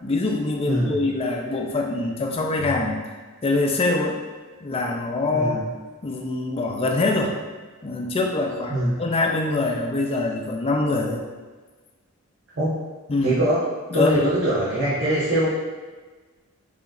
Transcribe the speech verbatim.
Ví dụ như Ừ. bên tôi là bộ phận chăm sóc khách hàng telesale ấy, là nó Ừ. ừm, bỏ gần hết rồi. Ờ, trước là khoảng Ừ. hơn hai mươi người, bây giờ thì còn năm người rồi. Ồ, Ừ. thế cơ. Tôi thì tôi cứ tưởng là cái ngành telesale